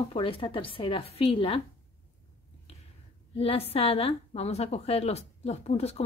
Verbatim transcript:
por esta tercera fila lazada, vamos a coger los, los puntos como